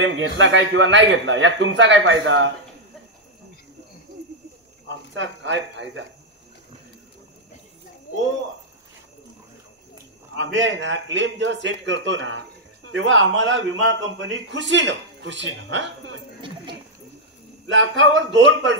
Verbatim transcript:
घेतला काय किंवा नाही घेतला यात तुमचा काय फायदा? आमचा काय फायदा? ओ आम्ही आहे ना क्लेम जेव्हा सेट करतो ना तेव्हा आम्हाला विमा कंपनी खुशीनं खुशीनं लाखावर दोन पैसे